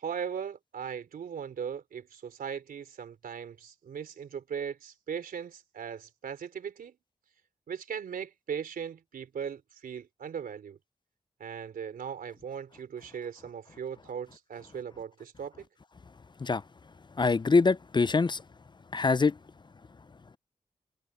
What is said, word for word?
However, I do wonder if society sometimes misinterprets patience as passivity, which can make patient people feel undervalued. And uh, now I want you to share some of your thoughts as well about this topic. Yeah, I agree that patience has its